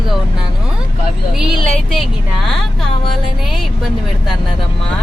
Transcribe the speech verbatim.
ఉన్నాను. వీళ్ళైతే గినా కావాలనే ఇబ్బంది పెడతాన్నారమ్మా.